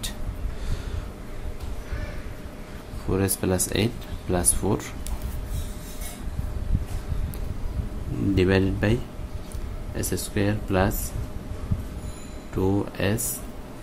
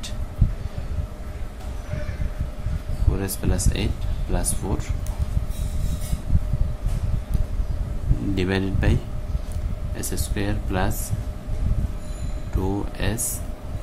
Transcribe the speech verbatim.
four s plus eight plus four divided by s square plus two s